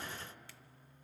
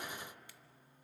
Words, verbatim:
(no speech)